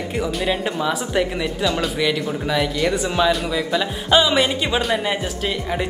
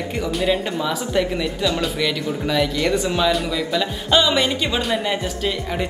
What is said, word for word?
ഒന്ന് രണ്ട് മാസത്തേക്ക് നെറ്റ് നമ്മൾ ഫ്രീ ആയിട്ട് കൊടുക്കുന്നതായിരിക്കും. ഏത് സിം ആയാലും കുഴപ്പമില്ല. അതാകുമ്പോൾ എനിക്ക് ഇവിടെ നിന്ന് തന്നെ ജസ്റ്റ് അവിടെ